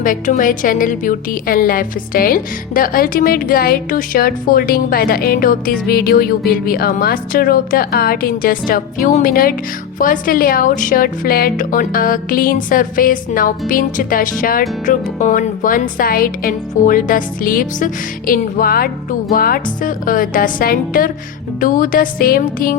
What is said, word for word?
Back to my channel Beauty and Lifestyle, the ultimate guide to shirt folding. By the end of this video you will be a master of the art in just a few minutes. First, lay out shirt flat on a clean surface. Now pinch the shirt on one side and fold the sleeves inward towards uh, the center. Do the same thing